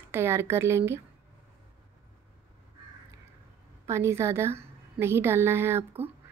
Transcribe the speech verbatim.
तैयार कर लेंगे। पानी ज़्यादा नहीं डालना है आपको।